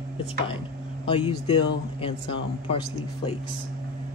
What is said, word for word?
It's fine. I'll use dill and some parsley flakes.